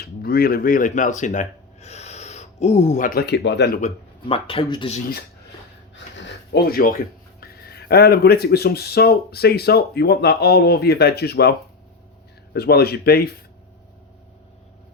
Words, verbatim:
really, really melting now. Ooh, I'd lick it, but I'd end up with mad cow's disease. Only joking. And I'm going to hit it with some salt, sea salt. You want that all over your veg as well, as well as your beef.